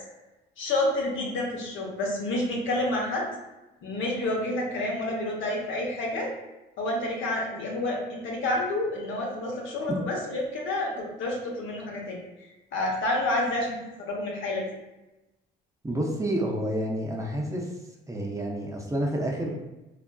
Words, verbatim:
شاطر جدا في الشغل، بس مش بيتكلم مع حد، مش بيوجه لك كلام ولا بيرد عليك في اي حاجه. هو انت ليك ع... هو انت ليك عنده ان هو يخلص لك شغلك وبس، غير كده انت ما تقدرش تطلب منه حاجه تاني. هتتعامل معاه ازاي عشان تخرجه من الحاله دي؟ بصي، هو يعني انا حاسس آه، يعني اصل انا في الاخر